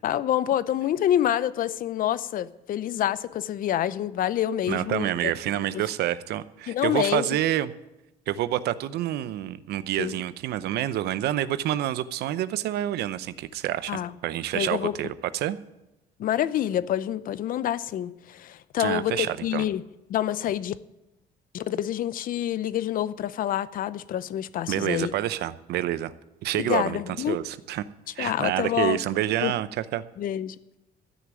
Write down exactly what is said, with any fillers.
Tá bom, pô, eu tô muito animada, eu tô assim, nossa, felizaça com essa viagem, valeu Não, tá, minha mesmo. amiga, finalmente deu certo. Eu vou Finalmente. fazer, eu vou botar tudo num, num guiazinho aqui, mais ou menos, organizando, aí vou te mandando as opções, aí você vai olhando assim o que que você acha, Ah, pra gente e aí fechar o eu roteiro, vou. pode ser? Maravilha, pode, pode mandar sim. Então eu Ah, vou ter fechado então. que dar uma saidinha, depois a gente liga de novo pra falar, tá? Dos próximos passos Beleza, aí. pode deixar, beleza. E chegue logo, né? Obrigada, Tô viu? ansioso. Tchau, até Nada que isso, um logo. beijão, tchau, tchau. Beijo.